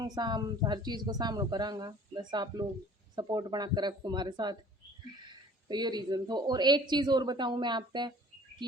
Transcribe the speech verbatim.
साम हर चीज़ को सामना करांगा, बस आप लोग सपोर्ट बना कर रखो हमारे साथ। तो ये रीज़न था। और एक चीज़ और बताऊँ मैं आपको